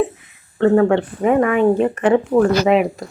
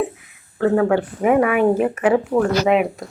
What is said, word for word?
உளுந்தம்பருப்புங்க. நான் இங்கே கருப்பு உளுந்து தான் எடுத்து